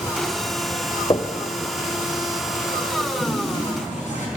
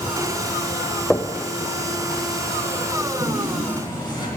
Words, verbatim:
(no speech)